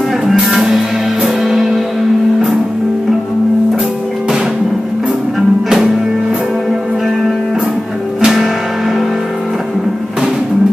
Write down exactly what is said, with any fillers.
(no speech)